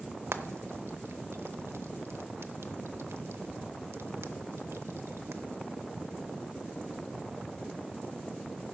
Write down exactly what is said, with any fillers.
(no speech)